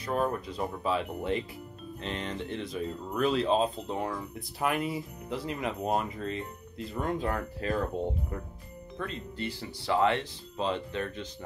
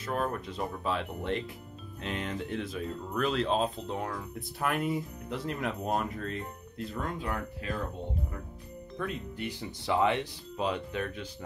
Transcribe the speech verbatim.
Shore, which is over by the lake, and it is a really awful dorm. It's tiny, it doesn't even have laundry. These rooms aren't terrible. They're pretty decent size, but they're just not